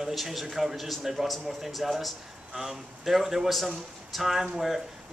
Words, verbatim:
They changed their coverages and they brought some more things at us. Um, there, there was some time where